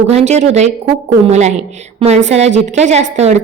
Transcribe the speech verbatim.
दोघांचे हृदय खूप कोमल आहे. माणसाला जितक्या जास्त